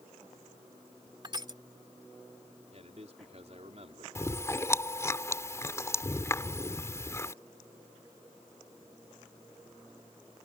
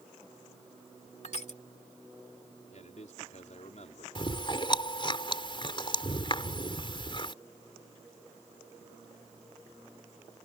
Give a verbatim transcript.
And it is because I remember.